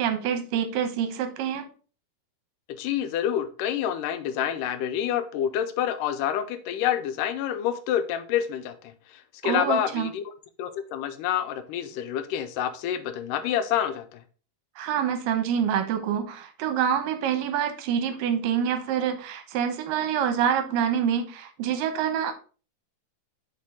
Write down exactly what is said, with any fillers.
Templates देखकर सीख सकते हैं? जी ज़रूर, कई ऑनलाइन डिज़ाइन लाइब्रेरी और पोर्टल्स पर औजारों के तैयार डिज़ाइन और मुफ्त टेम्पलेट्स मिल जाते हैं। इसके ओह अलावा अच्छा। वीडियो और चित्रों से समझना और अपनी ज़रूरत के हिसाब से बदलना भी आसान हो जाता है। हाँ, मैं समझी इन बातों को। तो गांव में पहली बार थ्री डी प्रिंटिंग या फिर सेंसर वाले औजार अपनाने में झिझक आना